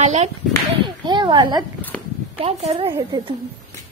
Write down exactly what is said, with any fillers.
बालक, हे बालक, क्या कर रहे थे तुम?